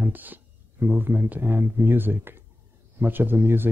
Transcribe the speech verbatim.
movement and music. Much of the music